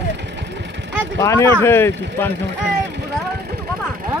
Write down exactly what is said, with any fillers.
পানি ওঠে পানি সমস্যা